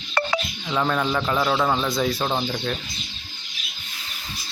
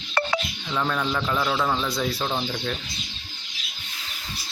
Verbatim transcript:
எல்லாமே நல்ல கலரோட நல்ல சைஸோடு வந்திருக்கு.